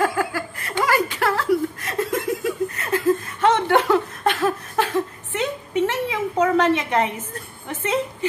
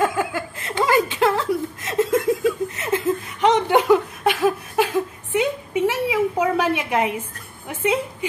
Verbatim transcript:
Oh my God! How do... See? Tingnan niyo yung forma niya, guys. O, see?